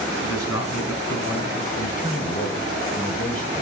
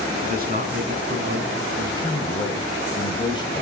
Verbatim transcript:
does not really provide the full way in a very